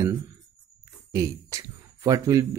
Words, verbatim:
eight. What will